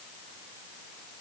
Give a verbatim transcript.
(no speech)